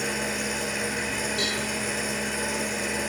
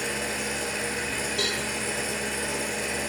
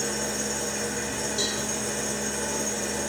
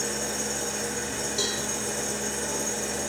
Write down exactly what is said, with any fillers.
(no speech)